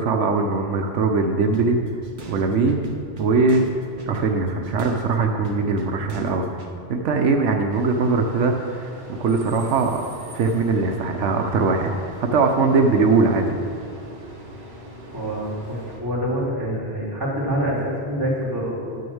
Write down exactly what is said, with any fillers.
صعب أوي إن هما يختاروا بين ديمبلي ولامين ورافينيا، فمش عارف بصراحة يكون مين المرشح الأول. أنت إيه يعني من وجهة نظرك كده بكل صراحة شايف مين اللي يستحقها أكتر واحد؟ حتى لو عثمان ديمبلي يقول عادي. هو هو دوت هيتحدد على أساس مين هيكسب